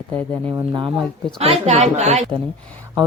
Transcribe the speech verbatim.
ಇದ್ದಾನೆ, ಒಂದು ನಾಮ ಇಪ್ಪಿಸ್ಕೊಳ್ತಾನೆ.